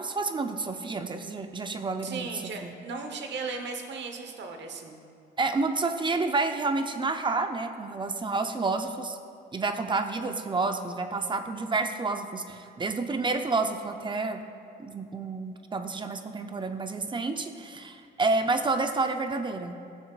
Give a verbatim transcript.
Se fosse o Mundo de Sofia, não sei se você já chegou a ler. Sim, o Mundo de Sofia. Sim, não cheguei a ler, mas conheço a história, assim. É, o Mundo de Sofia, ele vai realmente narrar, né, com relação aos filósofos, e vai contar a vida dos filósofos, vai passar por diversos filósofos, desde o primeiro filósofo até um que talvez seja mais contemporâneo, mais recente, é, mas toda a história é verdadeira.